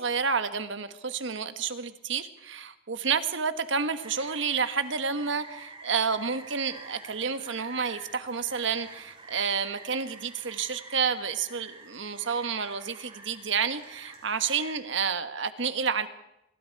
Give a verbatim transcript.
صغيرة على جنب ما تاخدش من وقت شغلي كتير، وفي نفس الوقت أكمّل في شغلي لحد لمّا آآ ممكن أكلّمه في إن هُم يفتحوا مثلًا آآ مكان جديد في الشركة باسم المسمى الوظيفي جديد يعني، عشان آآ أتنقل عنه.